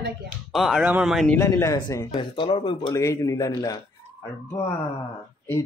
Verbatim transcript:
Oh, ada amar main nila nila আছে তলৰ পৰা ওপৰলৈকে এইটো নীলা নীলা আৰু বাহ